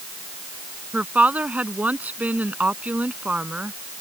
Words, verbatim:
Her father had once been an opulent farmer,